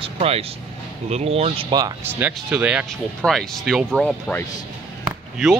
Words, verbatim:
price, the little orange box next to the actual price, the overall price, you'll